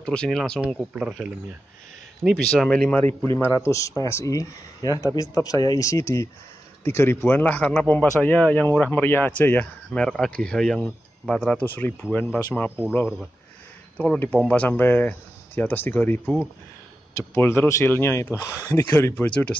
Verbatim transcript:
terus ini langsung coupler dalamnya. Ini bisa sampai lima ribu lima ratus P S I ya, tapi tetap saya isi di tiga ribuan lah, karena pompa saya yang murah meriah aja ya, merek A G H yang empat ratus ribuan, empat ratus lima puluh berapa. Itu kalau dipompa sampai di atas tiga ribu jebol terus silnya itu. tiga ribu aja udah